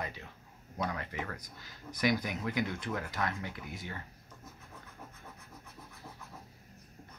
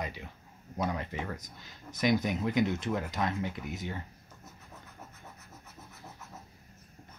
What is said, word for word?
I do. One of my favorites. Same thing. We can do two at a time, make it easier.